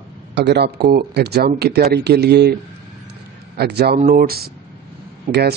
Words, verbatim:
अगर आपको एग्ज़ाम की तैयारी के लिए एग्ज़ाम नोट्स, गैस